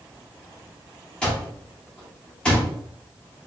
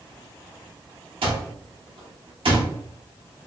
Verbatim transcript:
(no speech)